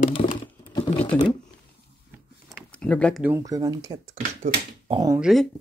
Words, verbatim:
bitoyon. Le black donc le vingt-quatre que je peux ranger.